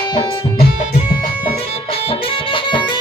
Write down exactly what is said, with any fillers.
(no speech)